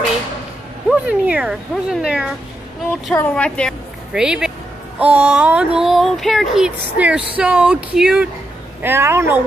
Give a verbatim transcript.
Who's in here? Who's in there? Little turtle right there. Baby. Aw, the little parakeets. They're so cute. And I don't know